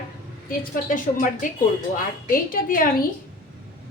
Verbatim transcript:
তেজপাতা সোমবার দিয়ে করবো। আর এইটা দিয়ে আমি